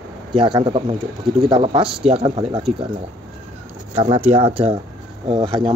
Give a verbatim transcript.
dia akan tetap menunjuk. Begitu kita lepas, dia akan balik lagi ke nol. Karena dia ada e, hanya